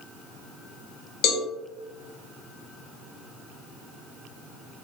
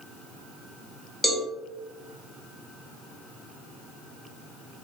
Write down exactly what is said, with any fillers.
(no speech)